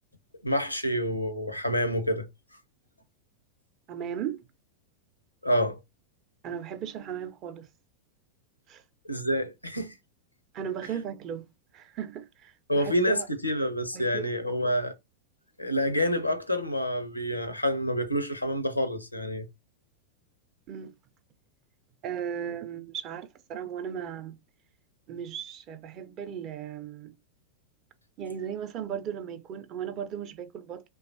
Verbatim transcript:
محشي وحمام وكده. حمام؟ اه. انا ما بحبش الحمام خالص. ازاي؟ انا بخاف اكله. هو في ناس بحسه كتيرة بس يعني هيتكسر. هو الأجانب أكتر ما بي... ما بياكلوش الحمام ده خالص يعني. مم. أم، مش عارفه الصراحه، وانا ما مش بحب ال يعني زي مثلا برضو لما يكون، هو انا برضو مش باكل بط.